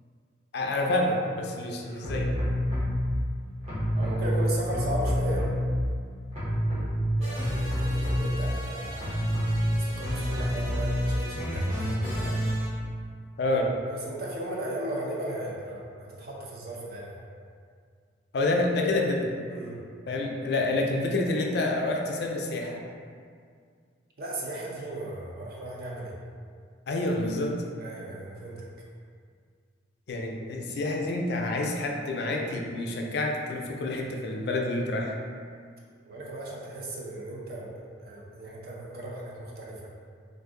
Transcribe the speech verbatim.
ع- عارفها بس مش مش زي. أو ممكن يكون السكر صعب شوية. يعني ممكن يبدأ سكر مش كل حاجة كمان مش هتشجع. اه. بس أنت في يوم من الأيام غالبا هيبقى هتتحط في الظرف ده يعني. هو ده ده كده كده. مم. فاهم؟ لا لكن فكره ان انت رايح تسافر سياحه. لا سياحة دي ما بروح لوحدي أعمل إيه؟ ايوه بالظبط. أيوه أيوه فهمتك. يعني السياحه دي انت عايز حد معاك بيشجعك تلف في كل حته في البلد اللي انت رايحها. وأنا كمان عشان تحس إن أنت ب- يعني ت- تجربها كانت مختلفة.